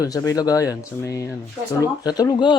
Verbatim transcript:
Sa may lagayan, sa may ano, tulug, sa tulugan.